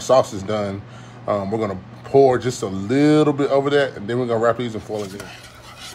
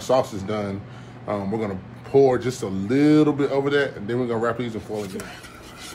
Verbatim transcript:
Sauce is done. Um, we're gonna pour just a little bit over that, and then we're gonna wrap these in foil again.